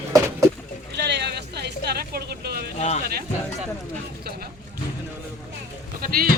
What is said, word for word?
ఇస్తారా? కొడుకుంటూ ఒకటి